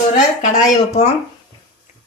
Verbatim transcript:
ஒரு கடாயை வைப்போம்.